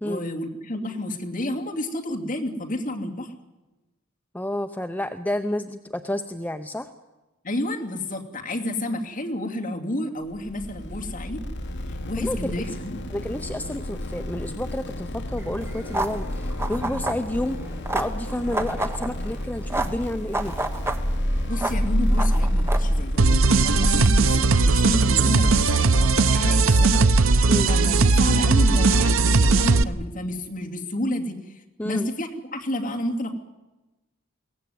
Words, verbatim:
و إمم. والبحر الأحمر وإسكندرية هم بيصطادوا قدّامِك، فبيطلع من البحر. آه، فلأ ده الناس دي بتبقى trusted يعني صح؟ أيوه بالضبط، عايزة سمك حلو روحي العبور أو روحي مثلًا بورسعيد، روحي والله كان إسكندرية. نفسي أنا كان نفسي أصلًا في في من أسبوع كده كنت بافكر وباقول لاخواتي اللي هو نروح بورسعيد يوم نقضّي فاهمة اللي هو أكلة سمك هناك كده نشوف الدنيا عاملة إيه هناك. بُصّي يا نونو بورسعيد ما بقتش زي زمان، السمك رخيص، الدنيا بقت سهلة، عايزة سمك إمم. فالموضوع صعب أوي لو فمش مش بالسهولة دي، بس إمم. في حاجات أحلى بقى أنا ممكن أ